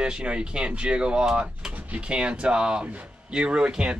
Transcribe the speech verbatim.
You know, you can't jig a lot. You can't, um, you really can't